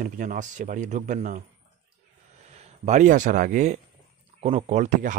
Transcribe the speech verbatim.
পিছন আসছে, বাড়ি ঢুকবেন না। বাড়ি আসার আগে কোনো কল থেকে